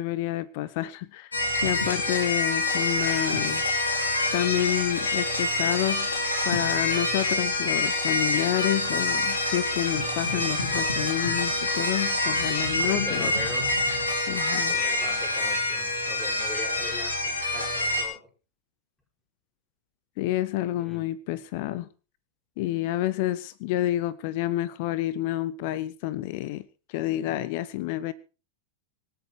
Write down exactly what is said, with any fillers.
debería de pasar. Y aparte es una también es pesado para nosotros los familiares, o si es que nos pasan nosotros también en el futuro, ojalá no, pero ajá. Sí, es algo muy pesado. Y a veces yo digo, pues ya mejor irme a un país donde yo diga, ya si me ven